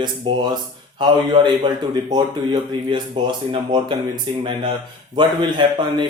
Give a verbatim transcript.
boss, how you are able to report to your previous boss in a more convincing manner, what will happen if